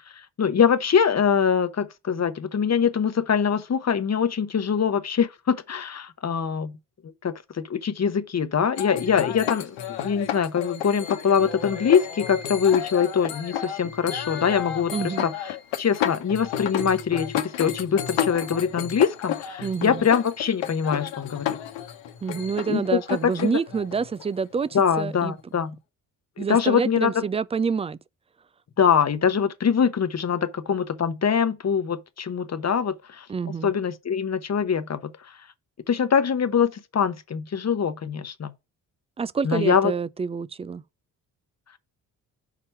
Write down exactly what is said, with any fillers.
Ну, я вообще, э, как сказать, вот у меня нету музыкального слуха, и мне очень тяжело вообще вот, а, как сказать, учить языки, да. Я я я там, я не знаю, как с горем пополам этот английский как-то выучила, и то не совсем хорошо, да. Я могу вот Мгм. просто, честно, не воспринимать речь. Вот если очень быстро человек говорит на английском, я Мгм. прям вообще не понимаю, что он говорит. Мгм. Ну, это И надо точно как бы так и на вникнуть, да, Да, сосредоточиться и да, п да. И даже вот заставлять мне прям надо себя понимать. Да, и даже вот привыкнуть уже надо к какому-то там темпу, вот чему-то, да, вот Мгм. особенности именно человека вот. И точно так же мне было с испанским. Тяжело, конечно. А сколько Но я лет, вот э, ты его учила?